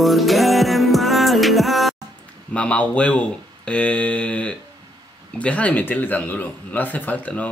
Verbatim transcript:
Porque eres mala. Mamá huevo, eh, deja de meterle tan duro, no hace falta, no.